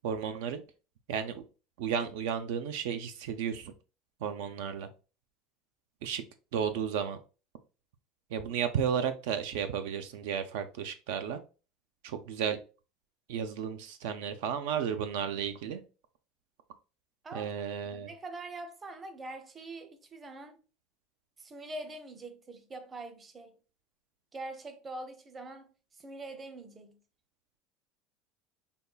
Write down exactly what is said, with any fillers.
hormonların. Yani uyan uyandığını şey hissediyorsun hormonlarla. Işık doğduğu zaman. Ya bunu yapay olarak da şey yapabilirsin diğer farklı ışıklarla. Çok güzel yazılım sistemleri falan vardır bunlarla ilgili. Ama Ee, ne kadar yapsan da gerçeği hiçbir zaman simüle edemeyecektir yapay bir şey. Gerçek doğal hiçbir zaman simüle edemeyecektir.